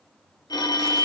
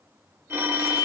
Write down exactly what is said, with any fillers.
(no speech)